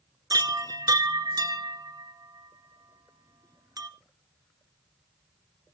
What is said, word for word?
(no speech)